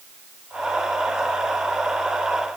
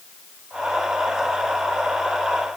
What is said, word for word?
(no speech)